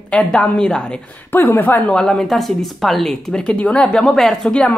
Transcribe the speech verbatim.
è da ammirare. Poi come fanno a lamentarsi di Spalletti? Perché dicono noi abbiamo perso, chi l'ha